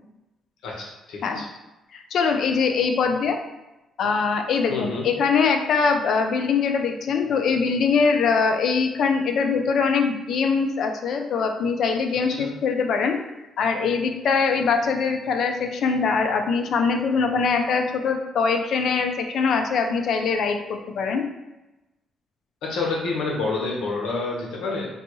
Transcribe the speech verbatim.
আচ্ছা, ঠিক হ্যাঁ, আছে। চলুন এই যে এই পথ দিয়ে, আহ এই হুম, দেখুন হুম। এখানে একটা বিল্ডিং যেটা দেখছেন, তো এই বিল্ডিং এর আহ, এইখান এটার ভেতরে অনেক গেমস আছে, তো আপনি চাইলে গেমস আচ্ছা। খেলতে পারেন। আর এই দিকটায় ওই বাচ্চাদের খেলার সেকশনটা, আর আপনি সামনে চলুন, ওখানে একটা ছোট টয় ট্রেনের সেকশনও আছে, আপনি চাইলে রাইড করতে পারেন। আচ্ছা, ওটা কি মানে বড়দের বড়রা যেতে পারে?